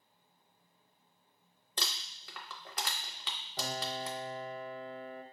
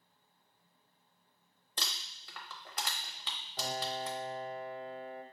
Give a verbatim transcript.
(no speech)